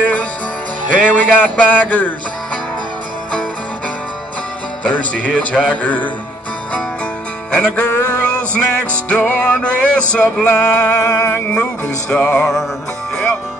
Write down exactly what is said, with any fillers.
Hey, we got bikers, thirsty hitchhiker, and the girls next door dress up like movie stars. Yep.